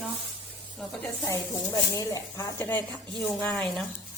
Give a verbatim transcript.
เนาะเราก็จะใส่ถุงแบบนี้แหละพระจะได้หิ้วง่ายเนาะ